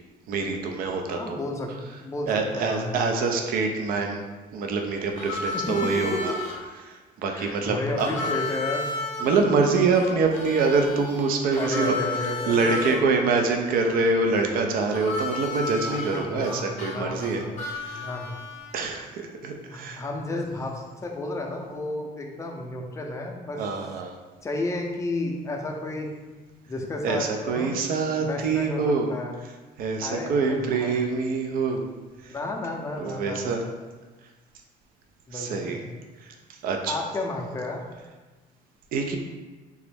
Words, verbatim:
मेरी तो मैं होता हाँ, तो बोल सकते बोल सकते हो एज हाँ। एज अ स्ट्रेट मैन, मतलब मेरा प्रेफरेंस तो वही होगा। बाकी मतलब भाई आप भी अब, स्ट्रेट है यार। मतलब मर्जी है अपनी अपनी। अगर तुम उसमें अरे किसी अरे अरे अरे अरे लड़के को इमेजिन कर रहे हो, लड़का चाह रहे हो, तो मतलब मैं जज नहीं हाँ करूंगा, ऐसा कोई हाँ मर्जी है। हाँ। हम जिस भाव से बोल रहे हैं ना वो एकदम न्यूट्रल है, बस हाँ, चाहिए कि ऐसा कोई जिसके ऐसा साथ यू नो कोई साथी मैच मैच हो हो, सकता है। ऐसा हाय कोई हाय हाय। प्रेमी हो, ना ना ना ना ना ना। वैसा। बिल्कुल सही। नहीं। अच्छा, आप क्या मांगते हैं? एक ही